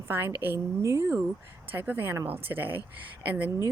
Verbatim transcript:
Find a new type of animal today, and the new